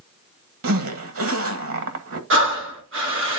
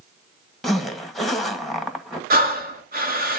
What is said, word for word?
(no speech)